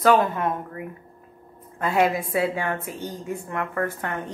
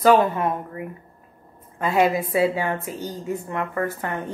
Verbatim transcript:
So hungry. I haven't sat down to eat. This is my first time eating.